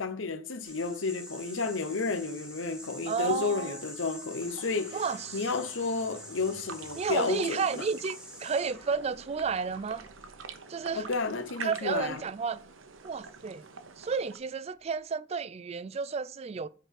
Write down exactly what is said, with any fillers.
当地人自己用自己的口音，像纽约人有纽约人口音，德州人有德州人口音，所以你要说有什么标准？你好厉害，你已经可以分得出来了吗？就是，哦、对啊，那听得出来、啊。他讲话，哇塞！所以你其实是天生对语言，就算是有